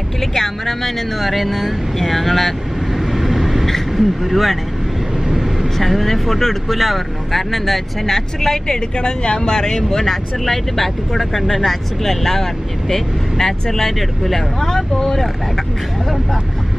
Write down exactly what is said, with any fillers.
ബാക്കിലെ ക്യാമറമാൻ എന്ന് പറയുന്നത് ഞങ്ങളെ ഗുരുവാണ്. പക്ഷെ അതുപോലെ ഫോട്ടോ എടുക്കൂല പറഞ്ഞു. കാരണം എന്താ വെച്ചാൽ നാച്ചുറലായിട്ട് എടുക്കണം ഞാൻ പറയുമ്പോൾ നാച്ചുറലായിട്ട് ബാക്കിൽ കൂടെ കണ്ട നാച്ചുറൽ അല്ല പറഞ്ഞിട്ട് നാച്ചുറലായിട്ട് എടുക്കൂല പറഞ്ഞു.